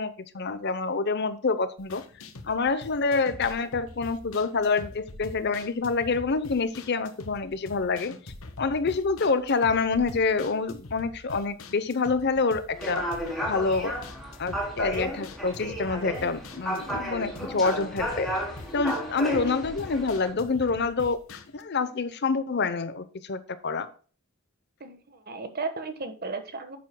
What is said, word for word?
কিছু না যে আমার ওদের মধ্যেও পছন্দ। আমার আসলে তেমন একটা কোনো ফুটবল খেলোয়াড় যে স্পেশালি অনেক বেশি ভালো লাগে এরকম না, শুধু মেসিকে আমার শুধু অনেক বেশি ভালো লাগে। অনেক বেশি বলতে ওর খেলা আমার মনে হয় যে ও অনেক অনেক বেশি ভালো খেলে, ওর একটা ভালো ক্যারিয়ার থাকতো, চেষ্টার মধ্যে একটা অনেক কিছু অর্জন থাকবে। তো আমি রোনালদোকে অনেক ভালো লাগতো, কিন্তু রোনালদো লাস্ট দিকে সম্ভব হয়নি ওর কিছু একটা করা। হ্যাঁ, এটা তুমি ঠিক বলেছো। আমি